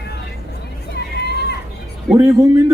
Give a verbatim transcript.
우리 국민들